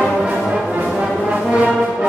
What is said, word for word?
(no speech)